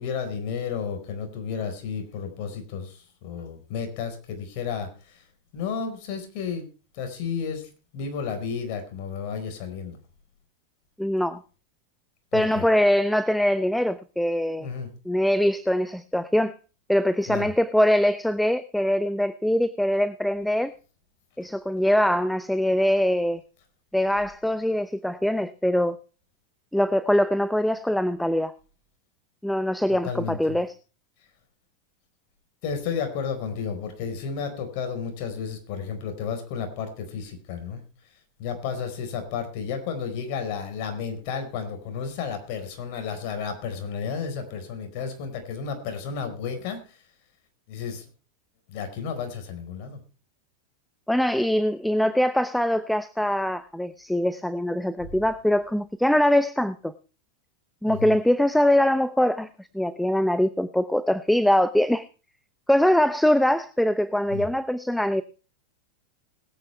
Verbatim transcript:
tuviera dinero, que no tuviera así propósitos o metas, que dijera, no, pues es que así es, vivo la vida, como me vaya saliendo. No, pero ¿Por no por qué? el no tener el dinero, porque Ujú. me he visto en esa situación, pero Claro, precisamente por el hecho de querer invertir y querer emprender, eso conlleva a una serie de, de gastos y de situaciones, pero lo que, con lo que no podrías con la mentalidad. No, no seríamos totalmente. compatibles. Te- Estoy de acuerdo contigo, porque sí me ha tocado muchas veces, por ejemplo, te vas con la parte física, ¿no? Ya pasas esa parte, ya cuando llega la, la mental, cuando conoces a la persona, la, la personalidad de esa persona y te das cuenta que es una persona hueca, dices, de aquí no avanzas a ningún lado. Bueno, y, y no te ha pasado que hasta, a ver, sigues sabiendo que es atractiva, pero como que ya no la ves tanto. Como que le Ujú. empiezas a ver a lo mejor, ay, pues mira, tiene la nariz un poco torcida o tiene cosas absurdas, pero que cuando ya una persona ni